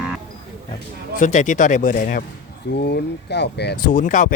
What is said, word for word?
สนใจติดต่อได้เบอร์ใดนะครับศูนย์เก้าแปดศูนย์เก้า